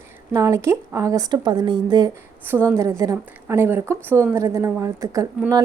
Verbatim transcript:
நாளைக்கு ஆகஸ்ட் பதினைந்து சுதந்திர தினம். அனைவருக்கும் சுதந்திர தின வாழ்த்துக்கள். முன்னாள்